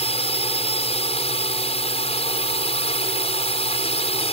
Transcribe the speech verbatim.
(no speech)